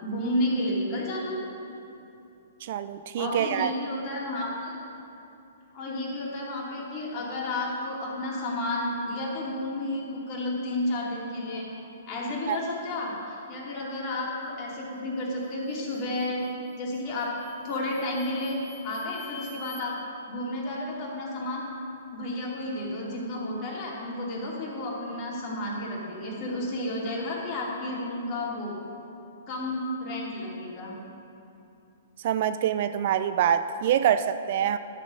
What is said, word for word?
घूमने के लिए निकल जाना। चलो ठीक और है फिर ये यार। भी होता है वहां पे और ये भी होता है वहां पे कि अगर आप अपना सामान या तो रूम ही बुक कर लो तीन चार दिन के लिए, ऐसे भी कर सकते हो आप। या फिर अगर आप ऐसे भी कर सकते हो कि सुबह जैसे कि आप थोड़े टाइम के लिए आ गए, फिर उसके बाद आप घूमने जा रहे हो तो अपना सामान भैया को ही दे दो, जिनका होटल है उनको दे दो, फिर वो अपना संभाल के रख देंगे। फिर उससे ये हो जाएगा कि आपकी रूम का वो कम रेंट लगेगा। समझ गई मैं तुम्हारी बात, ये कर सकते हैं।